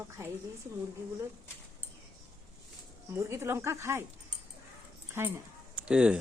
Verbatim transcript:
খাইয়ে দিয়েছি মুরগিগুলো। মুরগি তো লঙ্কা খায়? খায় না।